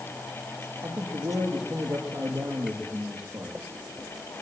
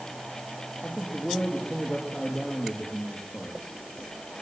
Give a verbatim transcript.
I think the word is coming up and down with different parts.